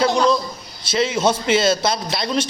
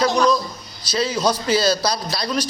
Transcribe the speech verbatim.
সেগুলো সেই হসপিটাল তার ডায়াগনস্টিক